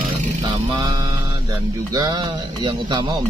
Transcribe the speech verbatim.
utama dan juga yang utama Om